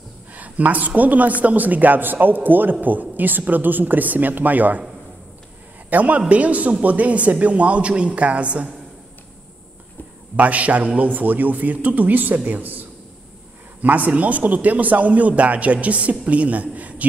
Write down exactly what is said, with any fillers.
Mas quando nós estamos ligados ao corpo, isso produz um crescimento maior. É uma bênção poder receber um áudio em casa, baixar um louvor e ouvir, tudo isso é bênção. Mas, irmãos, quando temos a humildade, a disciplina de